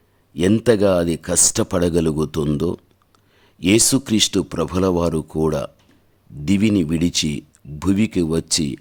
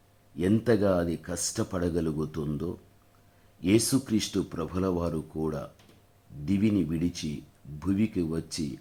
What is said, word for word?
ఎంతగా అది కష్టపడగలుగుతుందో యేసుక్రీస్తు ప్రభుల వారు కూడా దివిని విడిచి భువికి వచ్చి